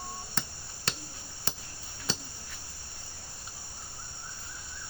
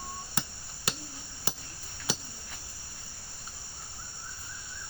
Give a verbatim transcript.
(no speech)